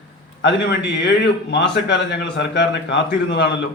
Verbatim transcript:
അതിനുവേണ്ടി ഏഴ് മാസക്കാലം ഞങ്ങൾ സർക്കാരിനെ കാത്തിരുന്നതാണല്ലോ.